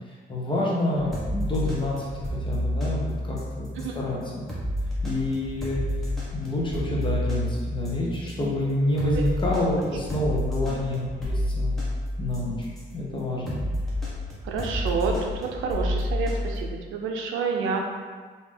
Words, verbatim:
Важно до двенадцати хотя бы, да, вот как-то Мгм. стараться. И лучше вообще до одиннадцати, да, лечь, чтобы не возникало вот это снова желание повеситься на ночь. Это важно. Хорошо, тут вот хороший совет, спасибо тебе большое. Я